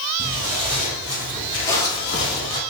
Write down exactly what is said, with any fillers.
(no speech)